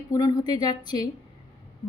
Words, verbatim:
পূরণ হতে যাচ্ছে